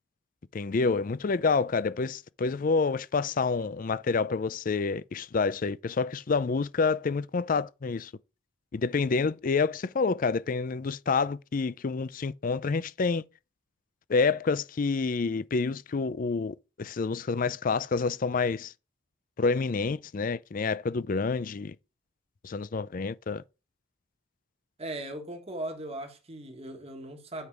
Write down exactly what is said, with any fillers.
Entendeu? É muito legal, cara. Depois, depois eu vou, vou te passar um, um material para você estudar isso aí. Pessoal que estuda música tem muito contato com isso. E dependendo, e é o que você falou, cara, dependendo do estado que, que o mundo se encontra, a gente tem épocas que, períodos que o, o- essas músicas mais clássicas elas estão mais proeminentes, né? Que nem a época do grunge, os anos noventa. É, eu concordo, eu acho que eu, eu não sabia.